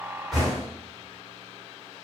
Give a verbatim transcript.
(no speech)